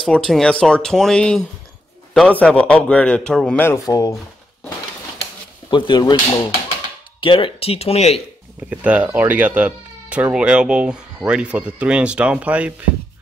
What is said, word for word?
fourteen S R twenty does have an upgraded turbo manifold with the original Garrett T twenty-eight. Look at that, already got the turbo elbow ready for the three inch downpipe.